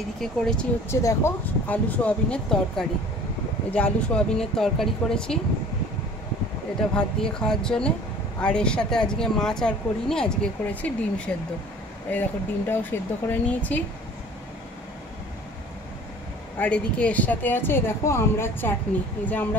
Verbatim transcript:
এদিকে করেছি হচ্ছে দেখো আলু সোয়াবিনের তরকারি, এই যে আলু সোয়াবিনের তরকারি করেছি, এটা ভাত দিয়ে খাওয়ার জন্যে। আর এর সাথে আজকে মাছ আর করিনি, আজকে করেছি ডিম সেদ্ধ। এই দেখো ডিমটাও সেদ্ধ করে নিয়েছি। আর এদিকে এর সাথে আছে দেখো আমড়ার চাটনি, এই যে আমরা